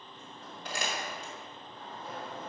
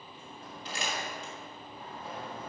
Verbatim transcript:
(no speech)